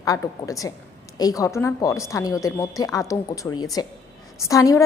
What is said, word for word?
আটক করেছে। এই ঘটনার পর স্থানীয়দের মধ্যে আতঙ্ক ছড়িয়েছে। স্থানীয়রা